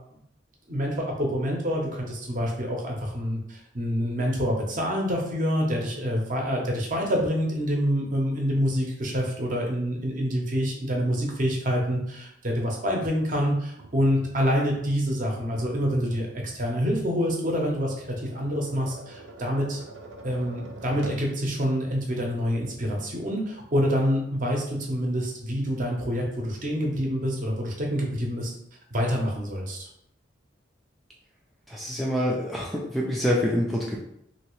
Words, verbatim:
Mentor, apropos Mentor, du könntest zum Beispiel auch einfach 'n 'n Mentor bezahlen dafür, der dich, äh, wei äh, der dich weiterbringt in dem ähm, in dem Musikgeschäft oder in in in den Fähig in deine Musikfähigkeiten, der dir was beibringen kann. Und alleine diese Sachen, also immer wenn du dir externe Hilfe holst oder wenn du was kreativ anderes machst, damit ähm, damit ergibt sich schon entweder 'ne neue Inspiration oder dann weißt du zumindest, wie du dein Projekt, wo du stehen geblieben bist oder wo du stecken geblieben bist, weitermachen sollst. Das ist ja mal wirklich sehr viel Input ge